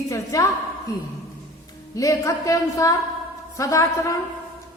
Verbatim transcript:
चर्चा की है। लेखक के अनुसार सदाचरण